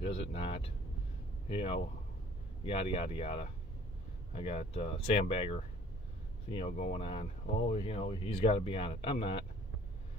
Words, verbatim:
Does it not? You know, yada yada yada. I got uh, sandbagger, you know, going on. Oh, you know, he's got to be on it. I'm not.